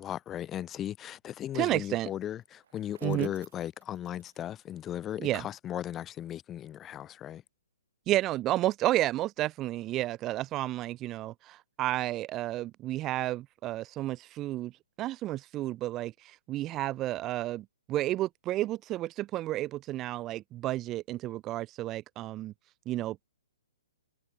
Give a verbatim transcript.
lot, right? And see, the thing To was an when you extent. order when you Mhm. order, like, online stuff and deliver, it Yeah. costs more than actually making it in your house, right? Yeah, no, almost oh, yeah, most definitely, yeah, 'cause that's why I'm like, you know, I, uh we have, uh, so much food not so much food, but, like, we have a, uh we're able we're able to we're to the point we're able to now, like, budget into regards to, like, um, you know